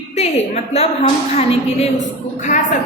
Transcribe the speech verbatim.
हैं, मतलब हम खाने के लिए उसको खा सकते